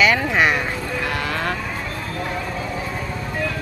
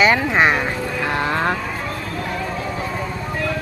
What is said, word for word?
Hà.